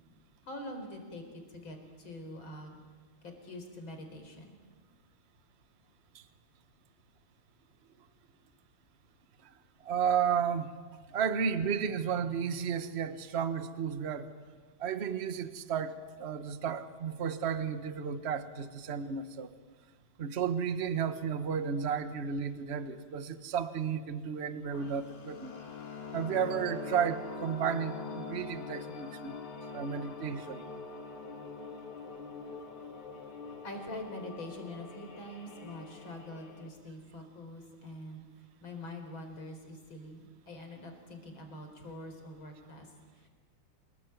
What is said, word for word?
How long did it take you to get to uh, get used to meditation? Um, I agree. Breathing is one of the easiest yet strongest tools we have. I even use it to start uh, to start before starting a difficult task, just to center myself. Controlled breathing helps me avoid anxiety-related headaches, but it's something you can do anywhere without equipment. Have you ever tried combining breathing techniques with uh, meditation? I tried meditation in a few times, but struggled to stay focused and my mind wanders easily. I ended up thinking about chores or work tasks.